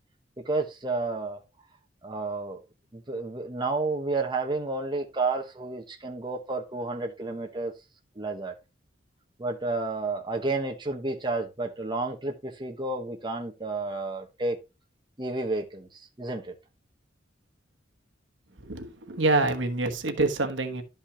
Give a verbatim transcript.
because uh, uh, w- w- now we are having only cars which can go for two hundred kilometers like that. But uh, again, it should be charged. But a long trip, if we go, we can't uh, take E V vehicles, isn't it? Yeah, I mean, yes, it is something.